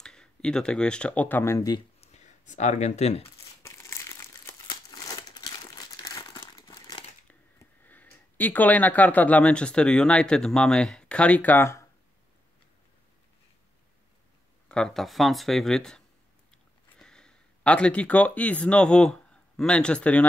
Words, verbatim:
I do tego jeszcze Otamendi z Argentyny. I kolejna karta dla Manchester United. Mamy Carricka. Karta Fans Favorite. Atletico i znowu Manchester United.